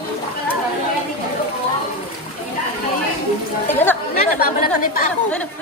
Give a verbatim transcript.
Tignan na, nababalagan pa ako.